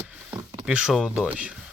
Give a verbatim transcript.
пішов дощ.